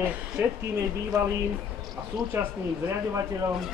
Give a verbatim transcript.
Všetkým jej bývalým a súčasným zriaďovateľom